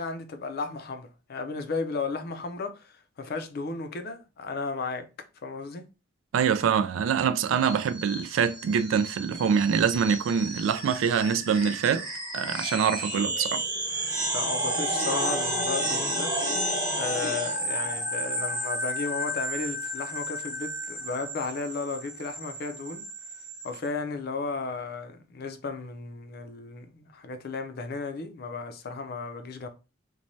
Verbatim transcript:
عندي تبقى اللحمة حمرا، يعني بالنسبة لي لو اللحمة حمرا ما فيهاش دهون وكده أنا معاك، فاهم قصدي؟ ايوه فاهم. لا انا بس انا بحب الفات جدا في اللحوم، يعني لازم أن يكون اللحمه فيها نسبه من الفات آه، عشان اعرف اكلها بصراحه. لا ما بطيقش الصراحة موضوع الدهون ده. آه يعني ده لما باجي ماما تعملي اللحمة كده في البيت بنبه عليها، اللي هو لو جبت لحمة فيها دهون أو فيها يعني اللي هو نسبة من الحاجات اللي هي مدهنة دي، ما بقى الصراحة ما بجيش جنبها.